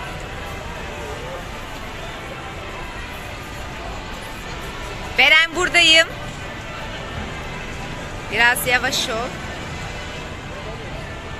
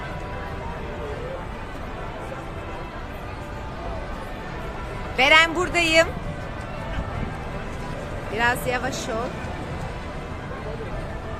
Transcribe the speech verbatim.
Beren buradayım. Biraz yavaş ol.